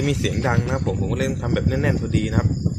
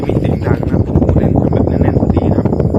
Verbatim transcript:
มีเสียงดังนะผมเล่นทำแบบแน่นๆพอดีนะครับ